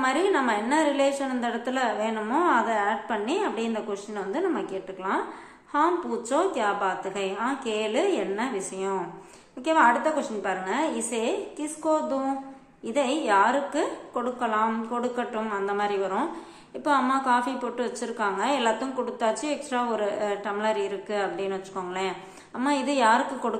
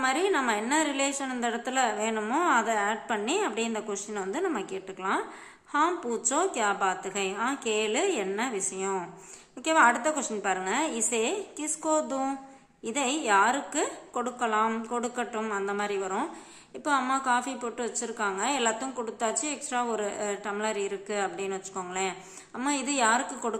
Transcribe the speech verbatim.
மாதிரி நம்ம என்ன ரிலேஷன் இந்த இடத்துல வேணுமோ அதை ஆட் பண்ணி அப்படியே இந்த கொஸ்டின் வந்து நம்ம கேட்டுக்கலாம். ஹாம் பூச்சோ கியா பாத் ஹை, ஆ கேளு என்ன விஷயம். ஓகேவா, அடுத்த கொஸ்டின் பாருங்க. இசே கிஸ்கோ தூ, இதை யாருக்கு கொடுக்கலாம், கொடுக்கட்டும், அந்த மாதிரி வரும். இப்போ அம்மா காஃபி போட்டு வச்சிருக்காங்க, எல்லாத்தையும் கொடுத்தாச்சு, எக்ஸ்ட்ரா ஒரு டம்ளர் இருக்கு அப்படின்னு வச்சுக்கோங்களேன். அம்மா இது யாருக்கு கொடு